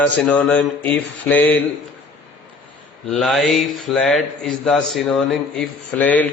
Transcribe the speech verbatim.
synonym if flail. Lie flat is the synonym if flail.